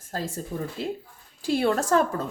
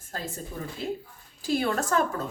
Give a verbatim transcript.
சைஸுக்கு உருட்டி டீயோட சாப்பிடுவோம்.